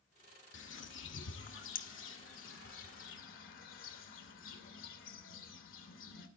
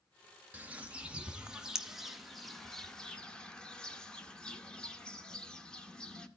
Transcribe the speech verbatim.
(no speech)